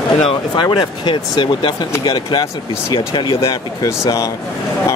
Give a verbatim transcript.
You know, if I would have kids, they would definitely get a class at B C, I tell you that, because uh,